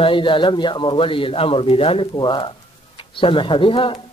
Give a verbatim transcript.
فإذا لم يأمر ولي الأمر بذلك وسمح بها